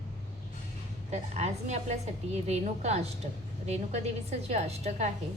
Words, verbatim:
तर आज मी आपल्यासाठी रेणुका अष्टक रेणुका देवीचं जे अष्टक आहे